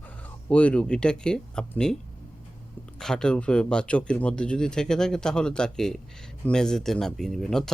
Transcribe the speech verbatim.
ওই রোগীটাকে আপনি খাটের উপরে বা চৌকির মধ্যে যদি থেকে থাকে তাহলে তাকে মেঝেতে নামিয়ে নেবেন। অর্থাৎ